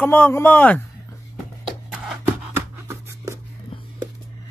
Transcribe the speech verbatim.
Come on, come on.